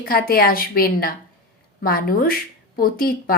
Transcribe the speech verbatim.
শেখাতে আসবেন না। মানুষ পতিত